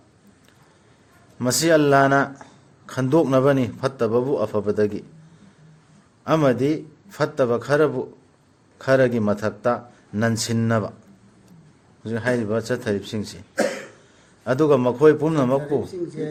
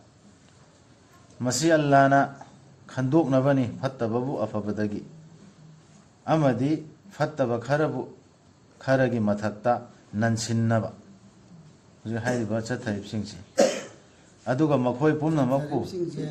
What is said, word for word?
मसी अल्लाहना खंदोकनबनी फत्तबबु अफबदगी अमदी फत्तब खरबु खरगी मथक्ता ननसिन्नबा हजि हाइरिबा चथरिबसिंगसि अदुगा मखोय पुम्नमकु